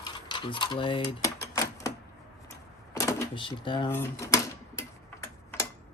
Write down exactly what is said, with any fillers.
this blade, push it down,